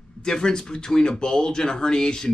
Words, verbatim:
Difference between a bulge and a herniation.